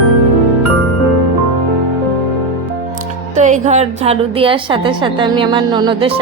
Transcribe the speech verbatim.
তো এই ঘর ঝাড়ু দেওয়ার সাথে সাথে আমি আমার ননদের